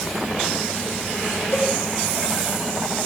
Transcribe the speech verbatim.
(no speech)